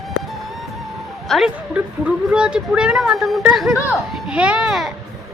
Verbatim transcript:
আরে পুরো পুরো পুরো আছে পুরো না মাথা মুটা হ্যাঁ